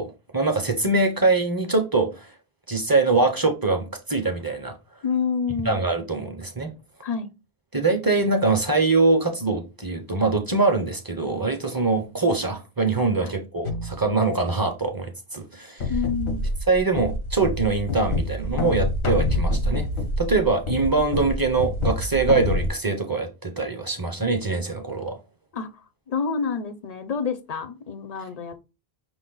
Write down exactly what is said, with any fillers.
まあなんか説明会にちょっと実際のワークショップがくっついたみたいなう一ん。端があると思うんですね。はい。で、大体なんかまあ採用活動っていうと、まあどっちもあるんですけど、割とその後者が日本では結構盛んなのかなとは思いつつ、うん。実際でも長期のインターンみたいなのもやってはきましたね。例えばインバウンド向けの学生ガイドの育成とかをやってたりはしましたね、いちねん生の頃は。あ、そうなんですね。どうでしたインバウンドや？